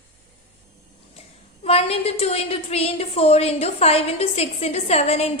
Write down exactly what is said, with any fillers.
one into two into three into four into five into six into seven into